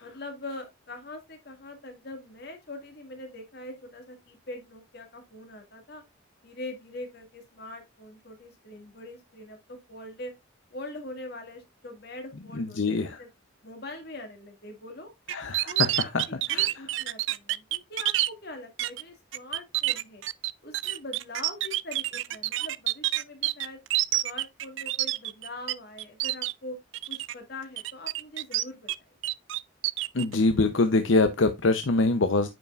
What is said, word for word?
मतलब कहाँ से कहाँ तक जब मैं छोटी थी मैंने देखा है छोटा-सा कीपैड नोकिया का फ़ोन आता था। धीरे-धीरे करके स्मार्टफ़ोन, छोटी स्क्रीन, बड़ी स्क्रीन अब तो फ़ोल्डे फ़ोल्ड होने वाले जो बेड फ़ोल्ड होते हैं जी। वैसे मोबाइल भी आने लग गए। बोलो, तो मैं आपसे ये पूछना चाहूँगी कि आपको क्या लगता है जो ये स्मार्टफ़ोन है, उसमें बदलाव किस तरीके से आए? मतलब भविष्य में भी शायद स्मार्टफ़ोन में कोई बदलाव आए, अगर आपको कुछ पता है तो आप मुझे ज़रूर बताइए। जी, बिल्कुल देखिए आपका प्रश्न में ही बहुत